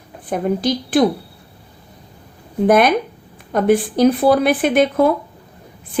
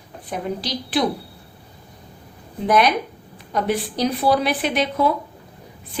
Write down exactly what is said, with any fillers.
Seventy two. Then अब इस इन four में से देखो